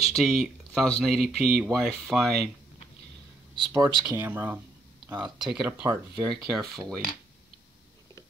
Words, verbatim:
H D ten eighty p Wi-Fi sports camera. Uh, take it apart very carefully.